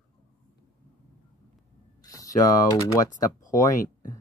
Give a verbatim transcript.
So what's the point?